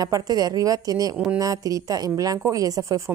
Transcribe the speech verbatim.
La parte de arriba tiene una tirita en blanco y esa fue